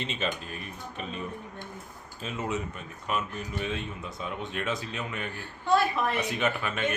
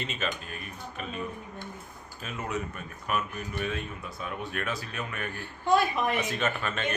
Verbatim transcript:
नहीं करती हैगी कल्ली ਇਹ ਲੋੜ ਨਹੀਂ ਪੈਂਦੀ ਖਾਣ ਪੀਣ ਨੂੰ ਇਹਦਾ ਹੀ ਹੁੰਦਾ ਸਾਰਾ ਕੁਝ ਜਿਹੜਾ ਅਸੀਂ ਲਿਆਉਣੇ ਹੈਗੇ ਅਸੀਂ ਘੱਟ ਖਾਂਦੇ ਹੈਗੇ